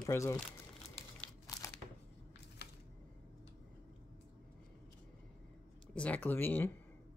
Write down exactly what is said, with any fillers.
Prism. Zach LaVine.